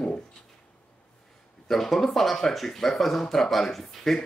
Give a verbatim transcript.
novo. Então, quando falar para ti que vai fazer um trabalho de